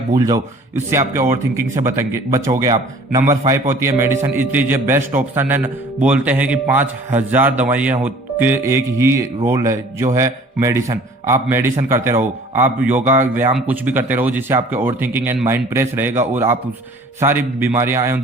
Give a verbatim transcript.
भूल जाओ, इससे आपके ओवर थिंकिंग से बचेंगे बचोगे आप। नंबर फाइव होती है मेडिसिन, इसलिए ये बेस्ट ऑप्शन है। बोलते हैं कि पाँच हजार दवाइयाँ हो के एक ही रोल है जो है मेडिसिन। आप मेडिसिन करते रहो, आप योगा व्यायाम कुछ भी करते रहो जिससे आपके over thinking and mind fresh रहेगा और आप उस सारी बीमारियां